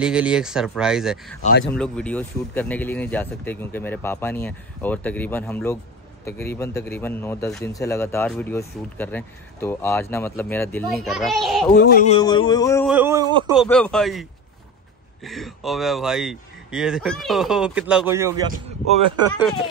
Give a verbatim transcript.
के लिए एक सरप्राइज़ है। आज हम लोग वीडियो शूट करने के लिए नहीं जा सकते क्योंकि मेरे पापा नहीं हैं और तकरीबन हम लोग तकरीबन तकरीबन नौ दस दिन से लगातार वीडियो शूट कर रहे हैं। तो आज ना मतलब मेरा दिल नहीं कर रहा। ओबे भाई ओबे भाई ये देखो कितना खुश हो गया। ओबे